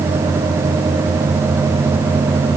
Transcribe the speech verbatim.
(no speech)